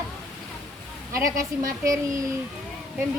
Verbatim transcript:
Ada kasih materi pembicaraan.